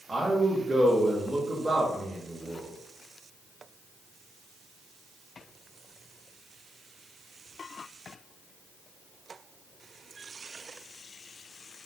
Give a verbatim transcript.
I will go and look about me in the world.